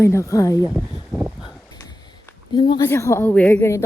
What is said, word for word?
Ay, nakaya. Hindi naman kasi ako aware ganito